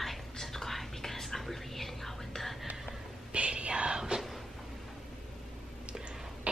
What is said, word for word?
like, subscribe, because I'm really hitting y'all with the videos.